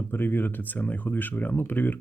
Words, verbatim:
перевірити, це найходовіший варіант. Ну, перевірка